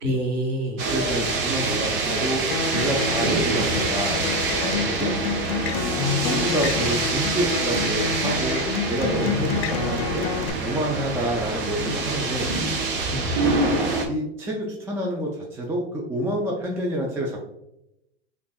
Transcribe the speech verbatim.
네. 그래서 정말 놀랍게도 제가 다른 일이었다가 어 그 전부 다 그 리스크까지 하고 '내가 너무 못하는데 오만하다.'라는 얘기를 하는데 이 책을 추천하는 것 자체도 그 오만과 편견이라는 책을 작